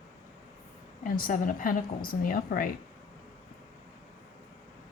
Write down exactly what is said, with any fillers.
and Seven of Pentacles in the upright.